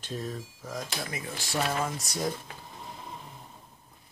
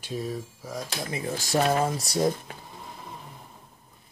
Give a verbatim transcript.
YouTube, but let me go silence it.